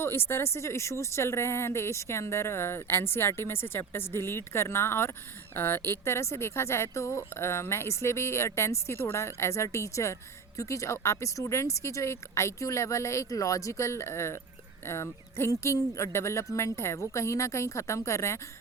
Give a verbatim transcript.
तो इस तरह से जो इश्यूज़ चल रहे हैं देश के अंदर, एनसीईआरटी में से चैप्टर्स डिलीट करना, और एक तरह से देखा जाए तो मैं इसलिए भी टेंस थी थोड़ा एज अ टीचर, क्योंकि जो आप स्टूडेंट्स की जो एक आईक्यू लेवल है, एक लॉजिकल थिंकिंग डेवलपमेंट है, वो कहीं ना कहीं ख़त्म कर रहे हैं।